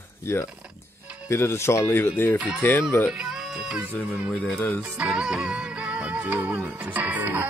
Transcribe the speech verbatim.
Yeah. Better to try and leave it there if you can, but if we zoom in where that is, that'd be ideal, wouldn't it? Just before